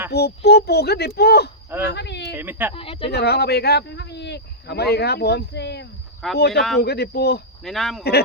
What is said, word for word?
ปูปูปูขึ้นดิปูเออเห็นไหมเนี่ยที่จะร้องเราไปครับทำมาอีกครับผมปูจะปูขึ้นดิปูในน้ำ